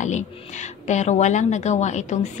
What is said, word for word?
Pero walang nagawa itong